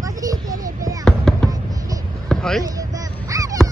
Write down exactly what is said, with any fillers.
はい。